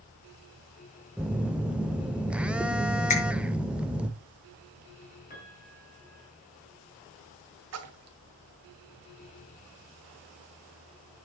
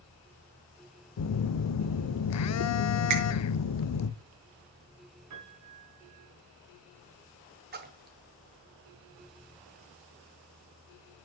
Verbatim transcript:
(no speech)